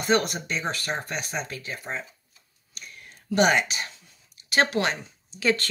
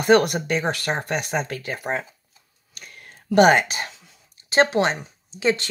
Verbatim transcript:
If it was a bigger surface, that'd be different. But, tip one, get